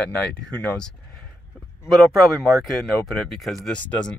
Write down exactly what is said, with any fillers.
at night, who knows. But I'll probably mark it and open it because this doesn't